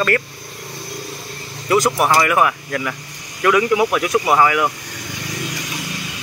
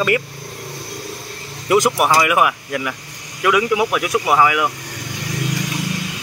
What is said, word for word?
cái bếp. Chú xúc mồ hôi luôn à, nhìn nè, chú đứng chú múc mà chú xúc mồ hôi luôn.